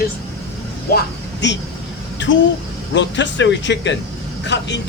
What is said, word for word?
What did two rotisserie chicken cut into